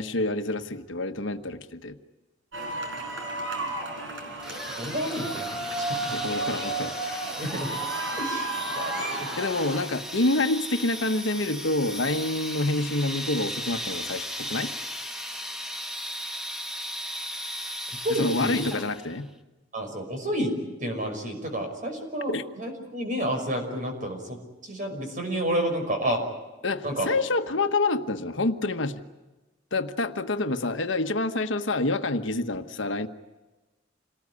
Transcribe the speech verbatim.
練習やりづらすぎて割とメンタルきてて。でもなんか因果率的な感じで見ると ライン の返信が向こうが遅くなったのが最初っぽくない？その悪いとかじゃなくてね。あ、そう、遅いっていうのもあるし、だから最初から最初に目合わせなくなったのそっちじゃんで、それに俺はなんかあなんか最初はたまたまだったんじゃない？本当にマジで。だたた例えばさ、えだ一番最初さ違和感に気づいたのってさ ライン